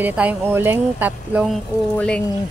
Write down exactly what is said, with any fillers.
Pili tayong uling, tatlong uling.